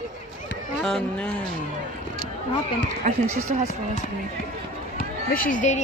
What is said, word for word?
Oh no. What happened? I think sister has feelings for me. But she's dating.